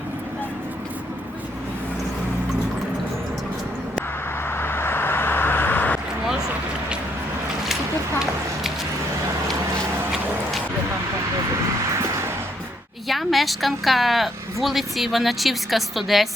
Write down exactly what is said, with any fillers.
Можу. Супер так. Я мешканка вулиці Іваначівська, сто десять.